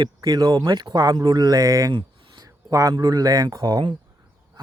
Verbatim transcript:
สิบกิโลเมตรความรุนแรงความรุนแรงของ